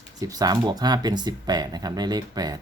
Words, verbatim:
สิบสามบวกห้าเป็นสิบแปดนะครับได้เลขแปด